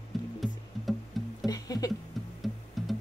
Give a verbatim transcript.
You can see.